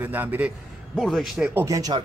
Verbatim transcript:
biri. Burada işte o genç arkadaşlar